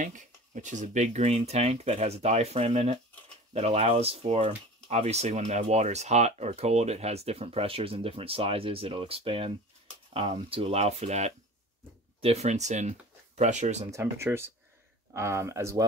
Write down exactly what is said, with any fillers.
tank, which is a big green tank that has a diaphragm in it that allows for, obviously when the water's hot or cold, it has different pressures and different sizes. It'll expand um, to allow for that difference in pressures and temperatures, um, as well